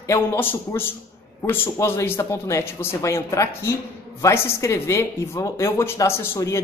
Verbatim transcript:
é o nosso curso, curso o azulejista ponto net. Você vai entrar aqui, vai se inscrever e vou, eu vou te dar assessoria